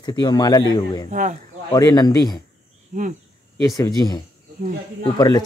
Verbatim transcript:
स्थिति में माला लिए हुए हैं। हाँ। और ये नंदी हैं, ये शिवजी हैं, ऊपर